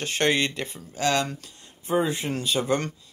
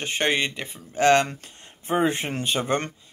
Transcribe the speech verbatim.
to show you different um, versions of them.